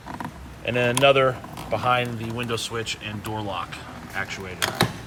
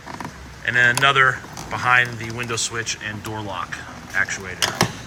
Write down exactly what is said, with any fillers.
And then another behind the window switch and door lock actuator.